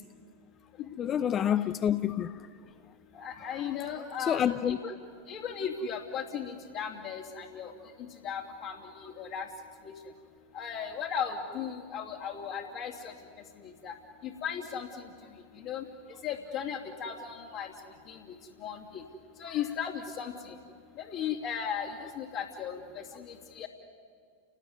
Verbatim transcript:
So that's what I have to tell people. I, I you know, So um, at, even even if you have gotten into that mess and you're into that family or that situation, uh, what I will do, I will, I will advise such a person is that you find something doing. You know, they say journey of a thousand miles begin with one day. So you start with something. Maybe uh, you just look at your vicinity